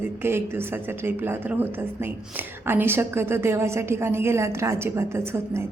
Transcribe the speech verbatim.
इतके एक दिवसाच्या ट्रिपला तर होतच नाही आणि शक्यतो देवाच्या ठिकाणी गेला तर अजिबातच होत नाही.